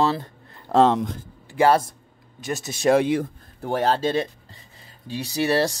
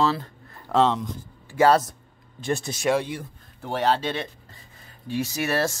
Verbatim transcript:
on. Um, guys, just to show you the way I did it, do you see this?